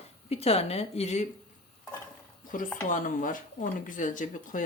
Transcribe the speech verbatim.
Bir tane iri kuru soğanım var. Onu güzelce bir koyalım.